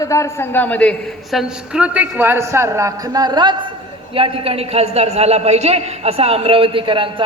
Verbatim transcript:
मतदारसंघामध्ये सांस्कृतिक वारसा राखणाराच या ठिकाणी खासदार झाला पाहिजे असा अमरावतीकरांचा